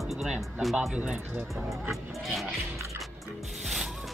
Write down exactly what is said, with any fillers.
più grande, la barra più grande.